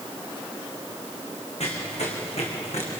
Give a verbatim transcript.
(no speech)